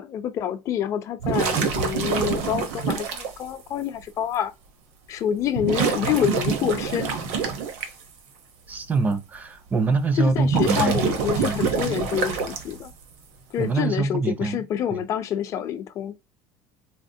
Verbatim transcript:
有个表弟，然后他在嗯高中吧，还是高高一还是高二，手机感觉没有人过身。是吗？我们那个时就是候在学校都不可能，里，也是很多人都有手机的，就我是智们那个时候不能手机，不是给不是我们给当时的小灵通。